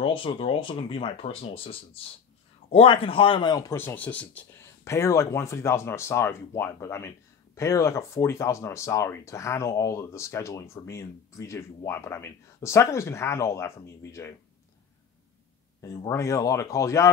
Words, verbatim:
They're also, they're also going to be my personal assistants. Or I can hire my own personal assistant. Pay her like one hundred fifty thousand dollars salary if you want. But I mean, pay her like a forty thousand dollars salary to handle all of the scheduling for me and V J if you want. But I mean, the secretaries can handle all that for me and V J. And we're going to get a lot of calls. Yeah,